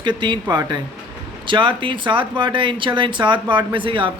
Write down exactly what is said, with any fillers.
के तीन पार्ट हैं, चार तीन सात पार्ट हैं। इंशाल्लाह इन सात पार्ट में से ही आप